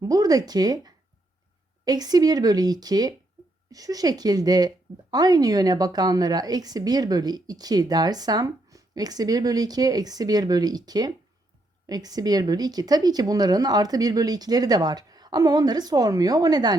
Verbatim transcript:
buradaki eksi bir bölü iki şu şekilde aynı yöne bakanlara eksi bir bölü iki dersem, eksi bir bölü iki, eksi bir bölü iki, eksi bir bölü iki. Tabii ki bunların artı bir bölü ikileri de var ama onları sormuyor. O nedenle